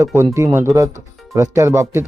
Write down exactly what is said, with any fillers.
कोणती मंजुरात रस्त्याच्या बाबतीत